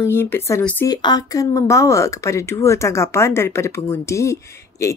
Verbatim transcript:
Menghimpit Sanusi akan membawa kepada dua tanggapan daripada pengundi, iaitu